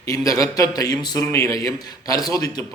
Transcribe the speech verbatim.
இந்த இரத்தத்தையும் சிறுநீரையும் பரிசோதித்து